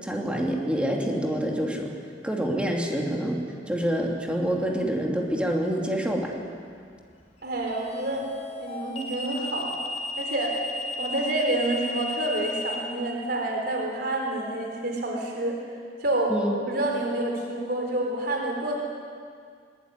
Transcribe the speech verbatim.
餐馆也也挺多的，就是各种面食，可能就是全国各地的人都比较容易接受吧。哎，我觉得你们都真好，而且我在这边的时候特别想念在在武汉的那些小吃，就不知嗯。道你有没有听过，就武汉的过